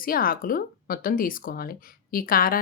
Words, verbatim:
ఆకులు మొత్తం తీసుకోవాలి. ఈ కారాన్ని